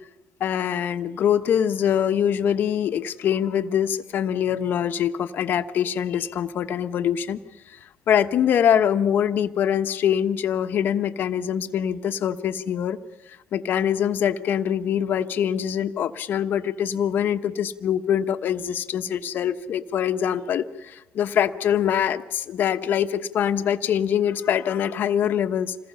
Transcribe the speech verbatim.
And growth is uh, usually explained with this familiar logic of adaptation, discomfort, and evolution. But I think there are uh, more deeper and strange uh, hidden mechanisms beneath the surface here. Mechanisms that can reveal why change isn't optional, but it is woven into this blueprint of existence itself. Like, for example, the fractal maths that life expands by changing its pattern at higher levels.